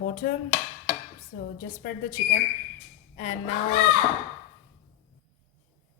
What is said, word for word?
bottom. So just spread the chicken, and now